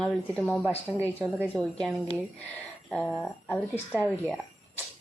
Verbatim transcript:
വിളിച്ചിട്ട് മോൻ ഭക്ഷണം കഴിച്ചോന്നൊക്കെ ചോദിക്കുകയാണെങ്കിൽ അവർക്ക് ഇഷ്ടാവില്ല.